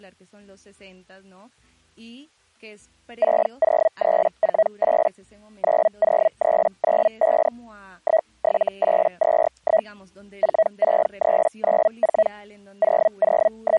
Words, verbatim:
que son los sesentas, ¿no? Y que es previo a la dictadura, que es ese momento en donde se empieza como a, eh, digamos, donde, donde la represión policial, en donde la juventud